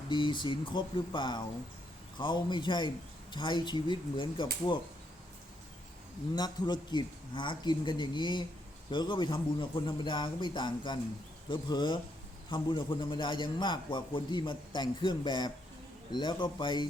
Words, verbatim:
ดีศีลครบหรือเปล่าเขาไม่ใช่ใช้ชีวิตเหมือนกับพวกนักธุรกิจหากินกันอย่างนี้เธอก็ไปทำบุญกับคนธรรมดาก็ไม่ต่างกันเผลอๆทำบุญกับคนธรรมดายังมากกว่าคนที่มาแต่งเครื่องแบบแล้วก็ไป